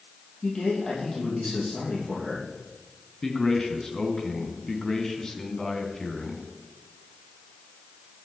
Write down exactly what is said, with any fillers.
You did? I think you would be so sorry for her. Be gracious, O king, be gracious in thy appearing.